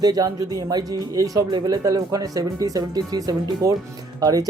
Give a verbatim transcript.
যান যদি এমআইজি এই সব লেভেলে, তাহলে ওখানে seventy seventy three seventy four আর এইচ